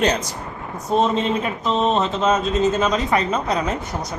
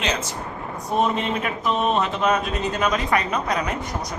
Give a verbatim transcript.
ঠিক আছে four millimetre তো হয়তো বা যদি নিতে না পারি ফাইভ নাও, প্যারা নাই, সমস্যা